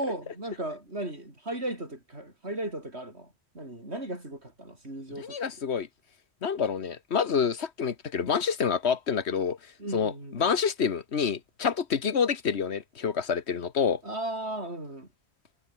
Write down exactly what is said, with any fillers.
なんか何ハイライトとかハイライトとかあるの？何何がすごかったの？水上何がすごいなんだろうね。まず、さっきも言ってたけど、バンシステムが変わってんだけど、その、うんうん、バンシステムにちゃんと適合できてるよねって評価されてるのと、あうん、